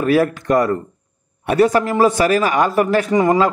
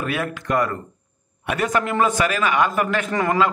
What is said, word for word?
React car. అదే సమయంలో సరైన ఆల్టర్నేషన్ ఉన్నా